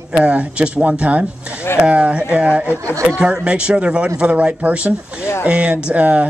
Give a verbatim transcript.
uh, just one time. Uh, uh, it, it, it, make sure they're voting for the right person. And uh,